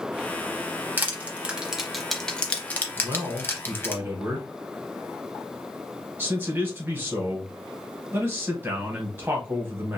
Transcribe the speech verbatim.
Well, replied Edward, since it is to be so, let us sit down and talk over the matter.